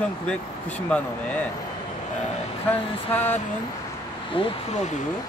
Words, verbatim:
구백구십만 원에 칸 사 륜 오프로드